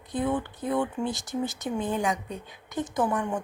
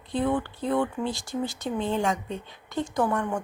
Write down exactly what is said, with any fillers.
Cute cute মিষ্টি মিষ্টি মেয়ে লাগবে, ঠিক তোমার মতো।